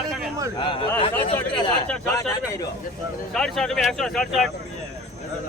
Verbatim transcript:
સાત સાત રૂપિયા એકસો સાત સાત